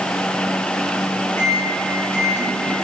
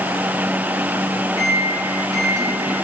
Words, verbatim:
(no speech)